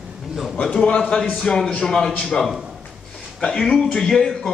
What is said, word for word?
Retour à la tradition de Jean-Marie Tchibaou.